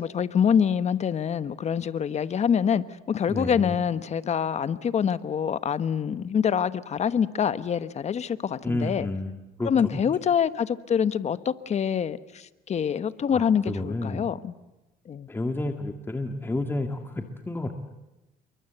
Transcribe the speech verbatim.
뭐 저희 부모님한테는 뭐 그런 식으로 이야기하면은 뭐 네. 결국에는 제가 안 피곤하고 안 힘들어하길 바라시니까 이해를 잘 해 주실 것 같은데 음음. 그러면 그렇죠, 그렇죠. 배우자의 가족들은 좀 어떻게 이렇게 소통을 아 하는 게 그거는 좋을까요? 네. 배우자의 가족들은 배우자의 역할이 큰 것 같아요.